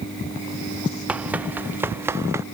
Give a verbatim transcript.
(no speech)